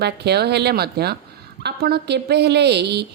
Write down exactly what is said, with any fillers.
ବା କ୍ଷୟ ହେଲେ ମଧ୍ୟ ଆପଣ କେବେ ହେଲେ ଏଇ